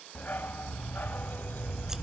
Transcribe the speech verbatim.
(no speech)